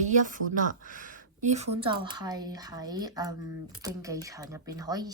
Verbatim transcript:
呢一款啦，呢款就係喺誒競技場入邊可以